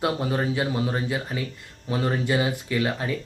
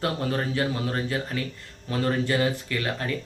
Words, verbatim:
मनोरंजन मनोरंजन आणि मनोरंजनच केलं आणि